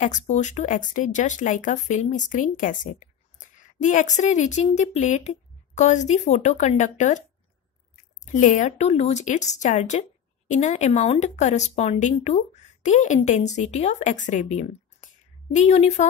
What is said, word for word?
exposed to X-ray just like a film screen cassette. The X-ray reaching the plate caused the photoconductor layer to lose its charge in an amount corresponding to the intensity of X-ray beam. The uniform